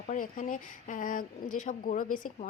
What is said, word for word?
তারপর এখানে যেসব গুঁড়ো বেসিক